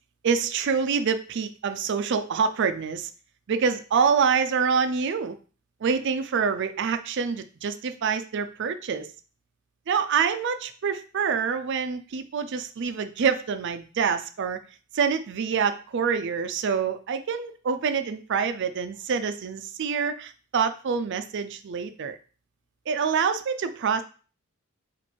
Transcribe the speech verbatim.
is truly the peak of social awkwardness because all eyes are on you, waiting for a reaction that justifies their purchase. You know, I much prefer when people just leave a gift on my desk or send it via courier so I can open it in private and send a sincere, thoughtful message later. It allows me to process